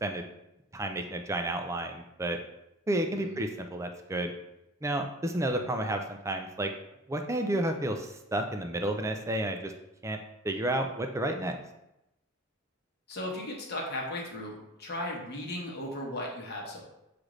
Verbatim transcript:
spend a time making a giant outline, but okay, it can be pretty simple. That's good. Now, this is another problem I have sometimes. Like, what can I do if I feel stuck in the middle of an essay and I just can't figure out what to write next? So if you get stuck halfway through, try reading over what you have so